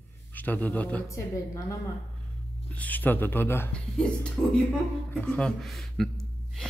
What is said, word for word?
Šta da doda? Od sebe na nama. Šta da doda? Struju. Aha.